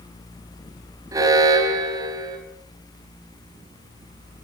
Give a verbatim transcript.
(no speech)